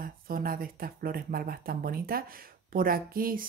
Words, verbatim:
zona de estas flores malvas tan bonitas. Por aquí